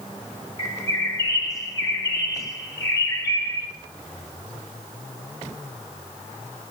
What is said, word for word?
(no speech)